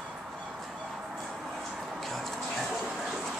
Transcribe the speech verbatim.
God damn.